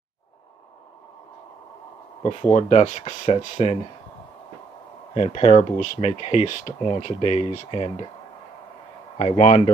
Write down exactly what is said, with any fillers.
before dusk sets in, and parables make haste on today's end. I wander